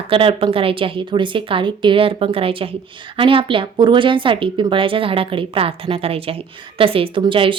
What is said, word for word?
साखर अर्पण करायची आहे, थोडेसे काळी तिळ अर्पण करायचे आहे आणि आपल्या पूर्वजांसाठी पिंपळाच्या झाडाकडे प्रार्थना करायची आहे. तसेच तुमच्या आयुष्यात